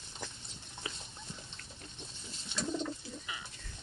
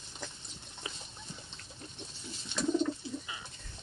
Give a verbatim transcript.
(no speech)